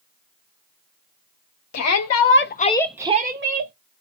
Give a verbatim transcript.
Ten dollars? Are you kidding me?